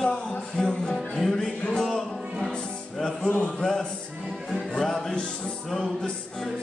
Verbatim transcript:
Your beauty glows, effervescent, ravished, so disgraced.